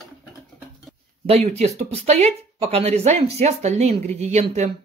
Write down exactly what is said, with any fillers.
Даю тесту постоять, пока нарезаем все остальные ингредиенты.